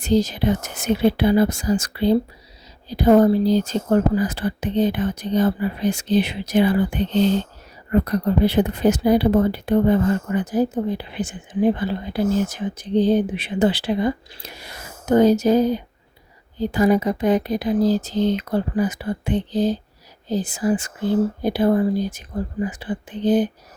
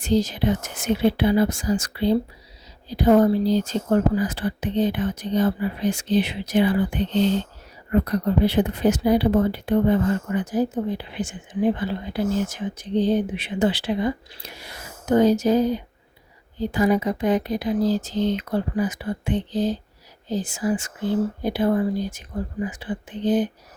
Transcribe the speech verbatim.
সেটা হচ্ছে secret turn up sunscreen. এটাও আমি নিয়েছি কল্পনা স্টোর থেকে। এটা হচ্ছে গিয়ে আপনার ফেসকে সূর্যের আলো থেকে রক্ষা করবে। শুধু ফেস না, এটা বডিতেও ব্যবহার করা যায়, তবে এটা ফেসের জন্যই ভালো। এটা নিয়েছে হচ্ছে গিয়ে দুশো দশ টাকা। তো এই যে এই থানাকা প্যাক, এটা নিয়েছি কল্পনা স্টোর থেকে। এই সানস্ক্রিন, এটাও আমি নিয়েছি কল্পনা স্টোর থেকে।